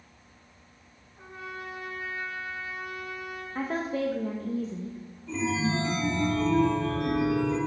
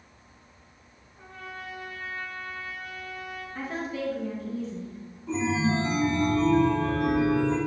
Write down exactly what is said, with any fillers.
I felt vaguely uneasy.